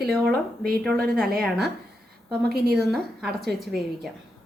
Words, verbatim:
കിലോളം വെയിറ്റുള്ളൊരു തലയാണ്. അപ്പോൾ നമുക്കിനി ഇതൊന്ന് അടച്ചു വെച്ച് വേവിക്കാം.